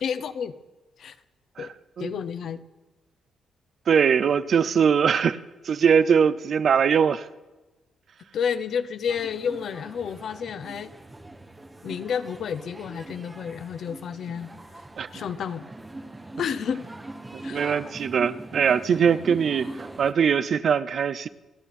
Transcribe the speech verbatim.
结果你，结果你还对，我就是直接就直接拿来用了。对，你就直接用了，然后我发现，哎，你应该不会，结果还真的会，然后就发现上当了。没问题的。哎呀，今天跟你玩这个游戏非常开心。